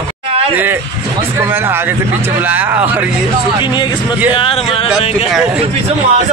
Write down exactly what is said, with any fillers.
ये इसको मैंने आगे से पीछे बुलाया और ये सुखी नहीं है किस्मत यार हमारा।